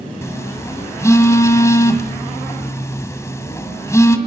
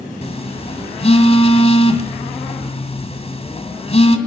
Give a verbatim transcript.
(no speech)